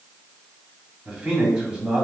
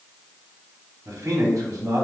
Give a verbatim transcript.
The Phoenix was not